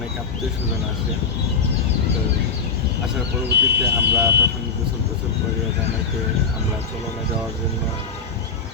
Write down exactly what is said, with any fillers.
অনেক আত্মীয় স্বজন আসে। তো আসার পরবর্তীতে আমরা তখন গোসল গোসল করে জানাইতে আমরা চলনা যাওয়ার জন্য